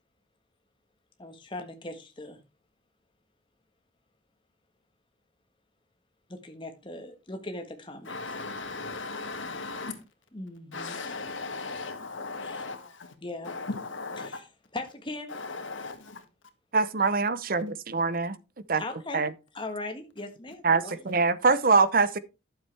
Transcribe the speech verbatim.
I was trying to catch the looking at the looking at the comments. Mm. Yeah. Pastor Kim? Pastor Marlene, I'll share this morning, if that's okay. Okay. All righty. Yes, ma'am. Pastor Kim. First of all, Pastor